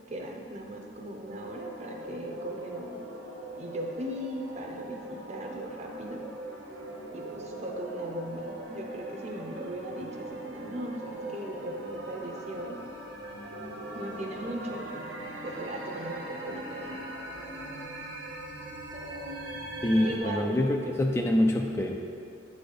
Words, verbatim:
que era nada más como una hora para que cogieran. Y yo fui para visitarlo rápido y pues fue como, yo creo que si me lo hubiera dicho así como, no, pues es que de repente falleció, no tiene mucho, pero la sí, bueno, yo creo que eso tiene mucho que